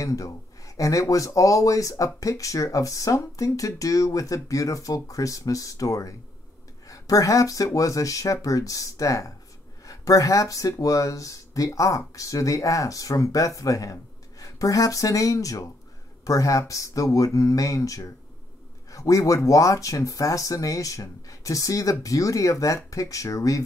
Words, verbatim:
window, and it was always a picture of something to do with a beautiful Christmas story. Perhaps it was a shepherd's staff. Perhaps it was the ox or the ass from Bethlehem. Perhaps an angel. Perhaps the wooden manger. We would watch in fascination to see the beauty of that picture revealed